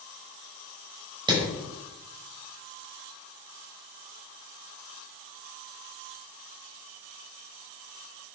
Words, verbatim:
(no speech)